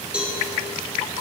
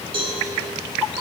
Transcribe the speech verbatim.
(no speech)